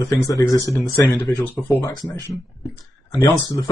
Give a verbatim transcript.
the things that existed in the same individuals before vaccination? And the answer to the